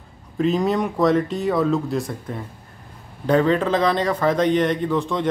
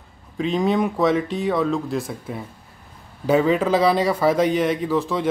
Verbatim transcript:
Premium quality और look दे सकते हैं। डाइवर्टर लगाने का फ़ायदा ये है कि दोस्तों